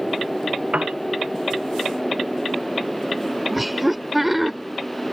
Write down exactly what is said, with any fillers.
(no speech)